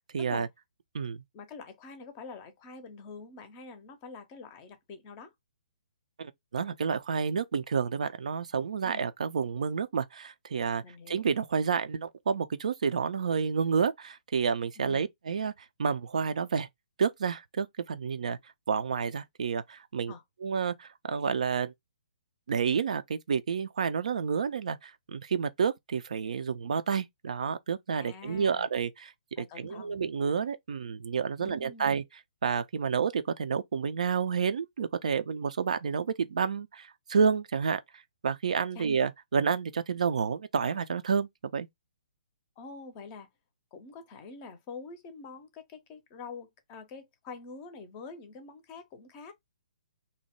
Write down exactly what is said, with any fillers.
Thì, Tức là à ừm. mà cái loại khoai này có phải là loại khoai bình thường hông bạn? Hay là nó phải là cái loại đặc biệt nào đó? Ừm, nó là cái loại khoai nước bình thường thôi bạn ạ, nó sống dại Ừm. ở các vùng mương nước mà. Thì, à, Mình chính hiểu. vì nó khoai dại nên nó cũng có một cái chút gì đó nó hơi ngứa ngứa, thì, à, mình sẽ Ừm. lấy cái, a, mầm khoai đó về, tước ra, tước cái phần nhìn, à, vỏ ngoài ra. Thì, à, mình Ờ. cũng, ơ, ờ, gọi là, để ý là cái vì cái khoai nó rất là ngứa nên là, ừm, khi mà tước thì phải dùng bao tay, đó, tước ra để tránh nhựa À, rồi phải để cẩn tránh nó thận. bị ngứa đấy. Ừm, nhựa nó rất là đen Ừm. tay và khi mà nấu thì có thể nấu cùng với ngao, hến, rồi có thể một số bạn thì nấu với thịt băm, xương chẳng hạn. Và khi ăn Chà. thì, à, gần ăn thì cho thêm rau ngổ với tỏi vào cho nó thơm, kiểu vậy. Ồ, vậy là cũng có thể là phối cái món cái cái cái rau, ờ, cái khoai ngứa này với những cái món khác cũng khác.